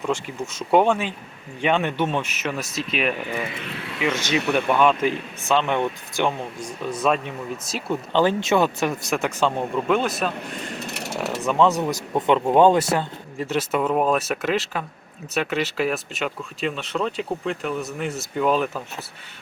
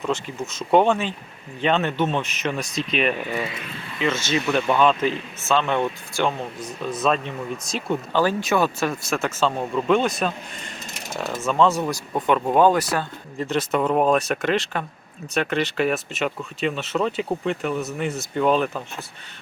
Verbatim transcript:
Трошки був шокований. Я не думав, що настільки і ар джі буде багатий саме от в цьому задньому відсіку, але нічого, це все так само обробилося, замазалось, пофарбувалося, відреставрувалася кришка. Ця кришка я спочатку хотів на шроті купити, але за неї заспівали там щось